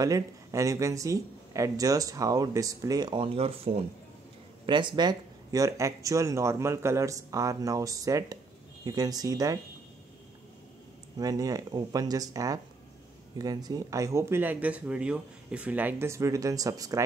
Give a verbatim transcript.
it, and you can see adjust how display on your phone. Press back. Your actual normal colors are now set. You can see that when you open this app, you can see. I hope you like this video. If you like this video, then subscribe.